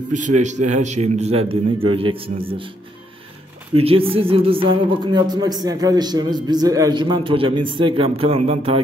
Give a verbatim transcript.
Bir süreçte her şeyin düzeldiğini göreceksinizdir. Ücretsiz yıldızlarla bakım yaptırmak isteyen kardeşlerimiz bizi Ercüment Hocam Instagram kanalından takip